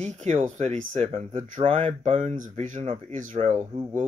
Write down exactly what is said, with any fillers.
Ezekiel thirty-seven, the dry bones vision of Israel, who will